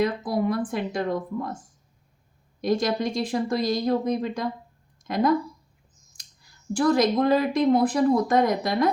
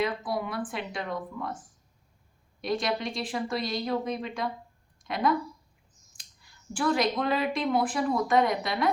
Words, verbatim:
Common centre of mass. एक application तो यही हो गई बेटा, है ना। जो रेगुलरिटी मोशन होता रहता है ना